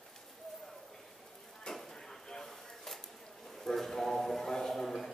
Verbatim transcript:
First call for class number